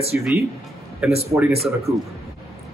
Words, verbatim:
S U V and the sportiness of a coupe.